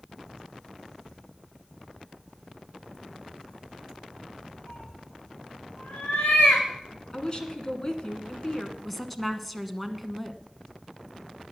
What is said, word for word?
I wish I could go with you and be your... With such masters, one can live.